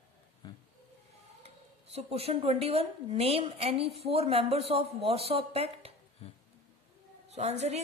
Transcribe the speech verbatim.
So question twenty-one, name any four members of Warsaw Pact. So answer is